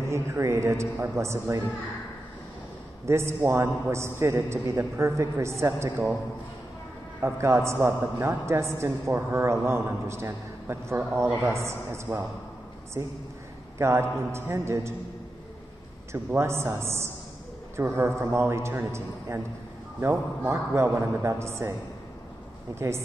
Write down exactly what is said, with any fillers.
He created our Blessed Lady. This one was fitted to be the perfect receptacle of God's love, but not destined for her alone, understand, but for all of us as well. See? God intended to bless us through her from all eternity. And no, mark well what I'm about to say, in case